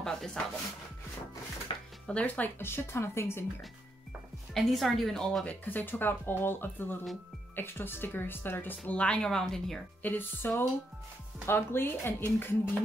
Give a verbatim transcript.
about this album. Well, there's like a shit ton of things in here. And these aren't even all of it, because I took out all of the little extra stickers that are just lying around in here. It is so ugly and inconvenient.